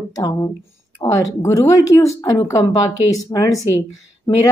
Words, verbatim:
होता हूँ और गुरुवर की उस अनुकंपा के स्मरण से मेरा